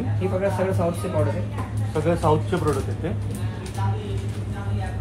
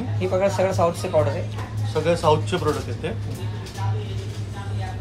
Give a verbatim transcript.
ही बघा सगळं साऊथचे प्रॉडक्ट आहे, सगळे साऊथचे प्रोडक्ट आहेत ते.